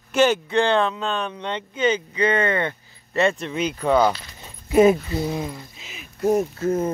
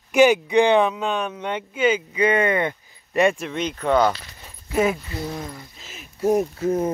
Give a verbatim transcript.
Good girl, Mama. Good girl. That's a recall. Good girl. Good girl.